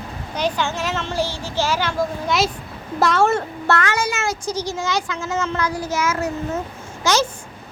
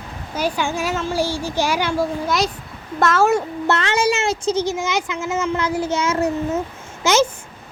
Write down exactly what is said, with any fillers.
Guys അങ്ങനെ നമ്മൾ ഇത് കയറാൻ പോകുന്നു ഗൈസ്. ബൗൾ ബാളെല്ലാം വെച്ചിരിക്കുന്നു ഗൈസ്. അങ്ങനെ നമ്മൾ അതിൽ കയറുന്നു ഗൈസ്.